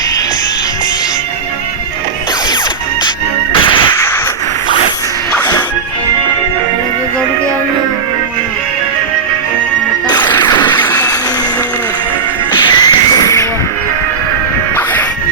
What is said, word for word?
(no speech)